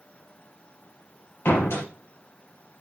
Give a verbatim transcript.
(no speech)